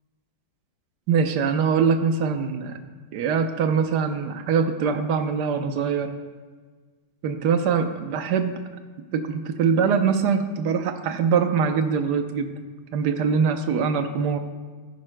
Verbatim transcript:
ماشي، انا هقول لك مثلا ايه اكتر مثلا حاجه كنت بحب اعملها وانا صغير. كنت مثلا بحب، كنت في البلد مثلا كنت بروح احب اروح مع جدي الغيط جدا، كان بيخليني اسوق انا الحمار.